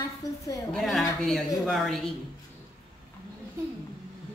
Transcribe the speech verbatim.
Fulfilled. Get out of our video. You've already eaten.